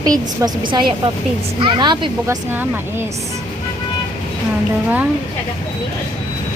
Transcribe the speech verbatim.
Pids, basta Bisaya pa pids. Napi bugas nga mais. Ah, diba?